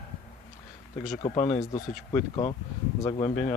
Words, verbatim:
Także kopane jest dosyć płytko, zagłębienia